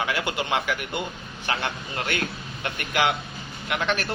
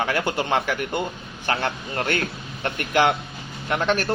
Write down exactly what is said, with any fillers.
Makanya future market itu sangat ngeri ketika, karena kan itu